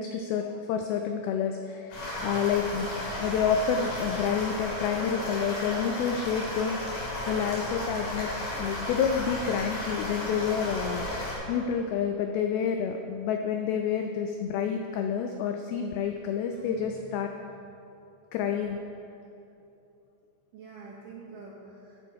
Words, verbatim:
to cert- for certain colors. Uh, like they often bright and primary colors. They usually shape the, the landscape at much. Like, they don't be cranky when they wear uh, neutral colors, but they wear. Uh, but when they wear this bright colors or see bright colors, they just start crying. Yeah, I think uh,